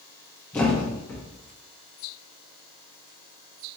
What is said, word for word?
(no speech)